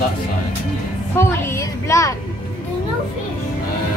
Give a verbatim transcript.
That side. Holy is black. There's no fish. Uh,